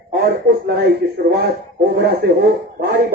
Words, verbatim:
और उस लड़ाई की शुरुआत ओबरा से हो। भारी